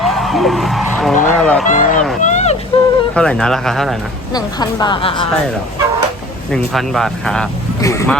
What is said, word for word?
โอ้น่ารักมากเท่าไหร่นะราคาเท่าไหร่นะหนึ่งพันบาทใช่หรอหนึ่งพันบาทครับถูกมาก